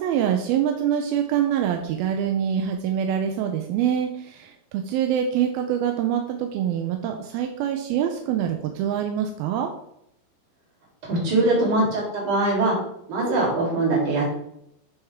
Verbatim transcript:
朝や週末の習慣なら気軽に始められそうですね。途中で計画が止まった時にまた再開しやすくなるコツはありますか？途中で止まっちゃった場合は、まずはごふんだけや